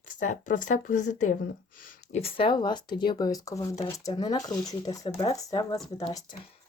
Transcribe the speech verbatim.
все, про все позитивно. І все у вас тоді обов'язково вдасться. Не накручуйте себе, все у вас вдасться.